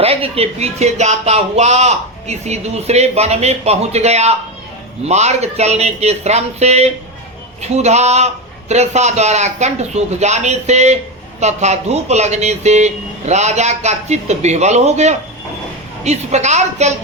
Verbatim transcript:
मृग के पीछे जाता हुआ किसी दूसरे वन में पहुंच गया। मार्ग चलने के श्रम से, क्षुधा तृषा द्वारा कंठ सूख जाने से तथा धूप लगने से राजा का चित्त विह्वल हो गया। इस प्रकार चलते